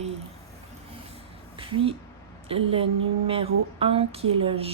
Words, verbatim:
Puis le numéro un qui est le